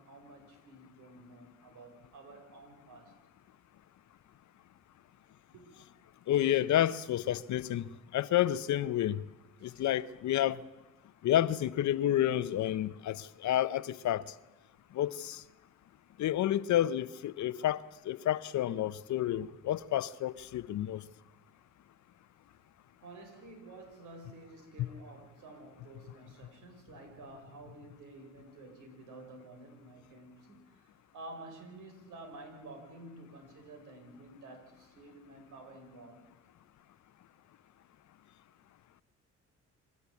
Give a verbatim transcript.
how much we don't know about our own past. Oh yeah, that was fascinating. I felt the same way. It's like we have we have these incredible ruins on art, artifacts, but they only tell a, f- a fact a fraction of story. What part strikes you the most? Honestly, it was the sheer scale of some of those constructions. Like, uh, how did they even to achieve without the modern mechanisms? Uh, machinery is uh, mind-boggling to consider the engineering that sheer manpower involved.